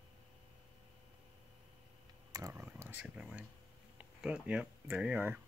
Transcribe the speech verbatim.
I don't really want to say it that way. But, yep, there you are.